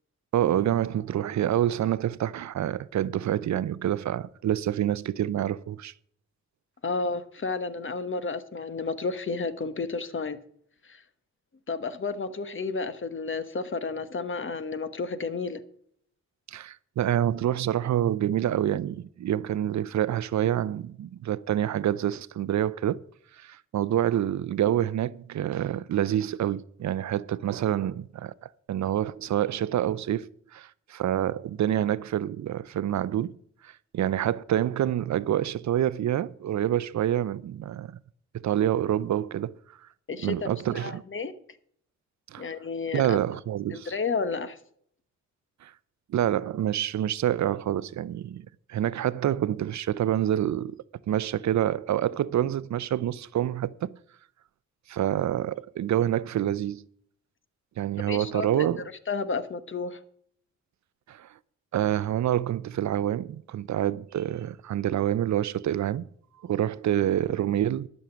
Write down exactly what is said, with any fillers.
اه اه جامعة مطروح هي أول سنة تفتح، آه، كانت دفعتي يعني وكده، فلسه في ناس كتير ما يعرفوش. اه فعلا، انا اول مرة اسمع ان مطروح فيها كمبيوتر ساينس. طب اخبار مطروح ايه بقى في السفر؟ انا سامعة ان مطروح جميلة. لا هي مطروح صراحة جميلة أوي يعني، يمكن اللي يفرقها شوية عن بلاد تانية حاجات زي اسكندرية وكده. موضوع الجو هناك آه، لذيذ أوي يعني، حتة مثلا آه، إن هو سواء شتاء أو صيف، فالدنيا هناك في ال- في المعدول يعني. حتى يمكن الأجواء الشتوية فيها قريبة شوية من آه، إيطاليا وأوروبا وكده. من الشتاء مش أكتر. ساقعة هناك؟ يعني لا لا أسوأ من خالص. اسكندرية ولا أحسن؟ لا لا مش مش ساقع خالص يعني. هناك حتى كنت في الشتاء بنزل أتمشى كده، أوقات كنت بنزل أتمشى بنص كم حتى. فالجو هناك في اللذيذ يعني، طب إيه هو الشواطئ اللي تروى. رحتها بقى في مطروح؟ آه هو أنا كنت في العوام، كنت قاعد آه عند العوام اللي هو الشاطئ العام، ورحت آه، روميل.